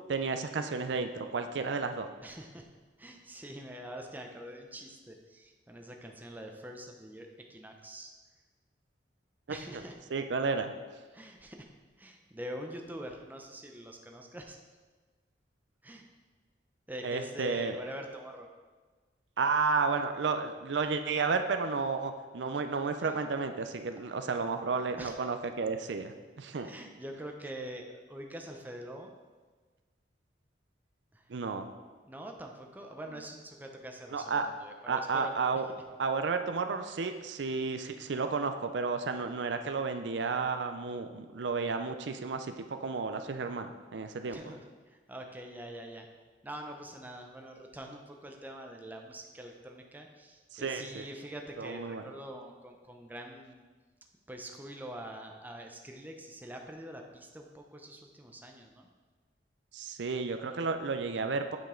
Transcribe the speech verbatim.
tenía esas canciones de intro, cualquiera de las dos. Sí, la verdad es que me acordé de un chiste con esa canción, la de First of the Year Equinox. Sí, ¿cuál era? De un youtuber, no sé si los conozcas. De, este... de Whatever Tomorrow. Ah, bueno, lo, lo llegué a ver, pero no, no, muy, no muy frecuentemente, así que, o sea, lo más probable no conozca qué decía. Yo creo que... ¿Ubicas al Fede Lobo? No. ¿No? ¿Tampoco? Bueno, es un sujeto que hace... No, a, a, a, a, a Whatever Tomorrow sí, sí, sí, sí lo conozco, pero, o sea, no, no era que lo vendía, muy, lo veía muchísimo, así tipo como Hola, soy Germán, en ese tiempo. Ok, ya, ya, ya. No, no pasa nada. Bueno, retomando un poco el tema de la música electrónica. Sí, sí, sí, fíjate que bueno. recuerdo con, con gran pues júbilo a, a Skrillex y se le ha perdido la pista un poco estos últimos años, ¿no? Sí, yo creo que lo, lo llegué a ver por